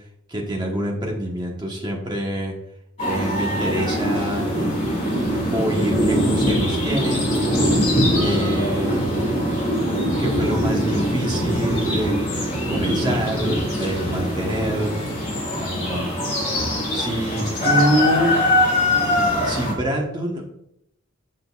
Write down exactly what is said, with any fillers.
que tiene algún emprendimiento, siempre eh, me interesa oír qué consejos tiene, eh, qué fue lo más difícil de comenzar, de mantener. Si, tú, si Brandon